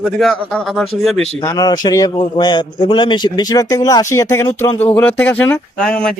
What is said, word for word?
বেশি বেশিরভাগ এগুলো আশি এর থেকে উত্তর ওগুলোর থেকে আসে না।